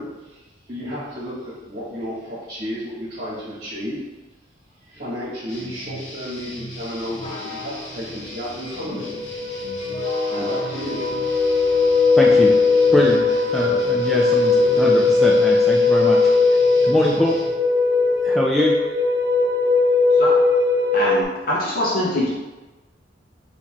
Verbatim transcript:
but you have to look at what your property is, what you're trying to achieve. Financially, short-term, medium-term, and long-term, you have to take into account the economy. Thank you. Brilliant. Uh, and yes, one hundred percent there. Thank you very much. Good morning, Paul. How are you? So, um, I just was wondering,